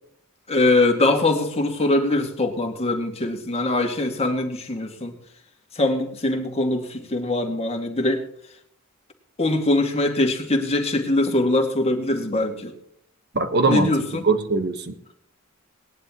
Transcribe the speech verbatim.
Ee, Daha fazla soru sorabiliriz toplantıların içerisinde. Hani Ayşe sen ne düşünüyorsun? Sen bu- senin bu konuda bir fikrin var mı? Hani direkt onu konuşmaya teşvik edecek şekilde sorular sorabiliriz belki. Bak o da Ne mantıklı. diyorsun? Doğru söylüyorsun.